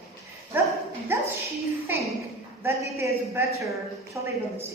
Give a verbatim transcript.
Does, does she think that it is better to live on the sea?